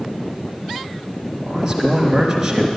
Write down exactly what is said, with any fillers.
Oh, it's going merchant ship.